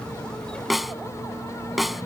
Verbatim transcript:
(no speech)